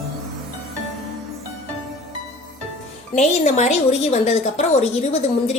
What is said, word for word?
நெய் இந்த மாதிரி உருகி வந்ததுக்கப்புறம் ஒரு இருபது முந்திரி